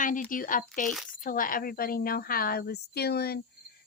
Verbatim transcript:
trying to do updates to let everybody know how I was doing.